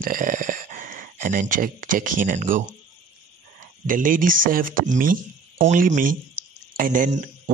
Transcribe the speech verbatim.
uh, and then check check in and go. The lady served me, only me, and then